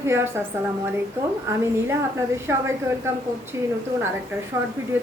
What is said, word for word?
viewers আসসালামু আলাইকুম, আমি নীলা আপনাদের সবাইকে ওয়েলকাম করছি নতুন আরেকটা শর্ট ভিডিও